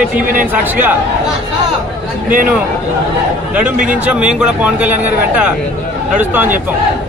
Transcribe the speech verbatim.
TV nine సాక్షిగా నేను నడుం బిగించాం, మేము కూడా పవన్ కళ్యాణ్ గారి వెంట నడుస్తామని చెప్పాం.